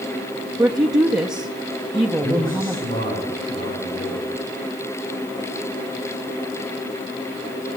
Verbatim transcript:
For if you do this, evil will come upon you.